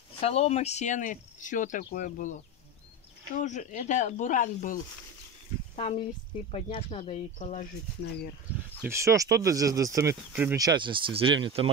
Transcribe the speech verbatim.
солома, сено, все такое было. Тоже, это буран был. Там листы поднять надо и положить наверх. И все, что здесь достопримечательности в деревне-то?